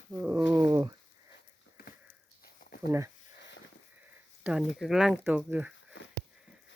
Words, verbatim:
โอ้คุณนะตอนนี้ก็กำลังตกอยู่